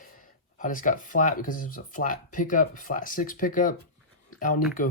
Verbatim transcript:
I just got flat because it was a flat pickup, flat six pickup. Alnico